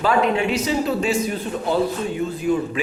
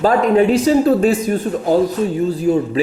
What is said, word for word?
But in addition to this, you should also use your brain.